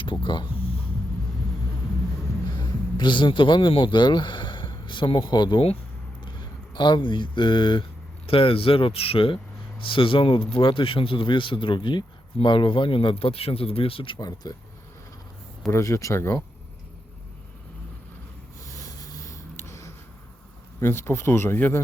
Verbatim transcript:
Puka. Prezentowany model samochodu A T zero trzy z sezonu dwa tysiące dwudziesty drugi w malowaniu na dwa tysiące dwudziesty czwarty. W razie czego? Więc powtórzę. jeden